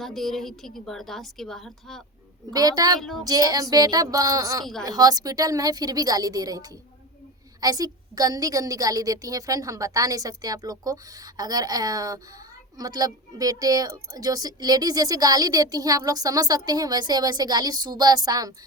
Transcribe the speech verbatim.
दे रही थी कि बर्दाश्त के बाहर था। बेटा जे बेटा हॉस्पिटल में है फिर भी गाली दे रही थी। ऐसी गंदी गंदी गाली देती हैं फ्रेंड, हम बता नहीं सकते आप लोग को। अगर आ, मतलब बेटे जो लेडीज़ जैसे गाली देती हैं आप लोग समझ सकते हैं, वैसे वैसे गाली सुबह शाम